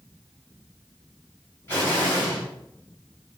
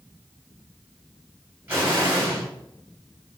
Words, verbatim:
(no speech)